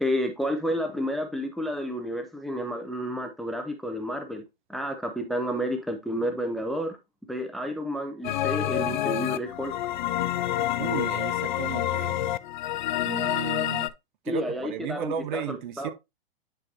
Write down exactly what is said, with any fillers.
Eh, ¿cuál fue la primera película del universo cinematográfico de Marvel? A. Capitán América, el primer Vengador. B. Iron Man. Y C. El Increíble Hulk. Uy, esa como que... Creo que por el mismo nombre, intuición...